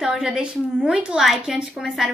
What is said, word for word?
Então já deixe muito like antes de começar o